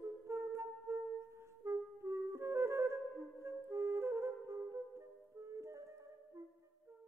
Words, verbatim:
(no speech)